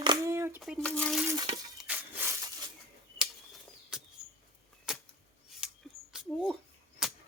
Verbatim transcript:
แล้วจะเป็นยังไงอู้